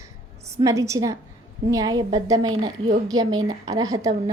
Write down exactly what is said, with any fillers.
స్మరించిన న్యాయబద్ధమైన యోగ్యమైన అర్హత ఉన్న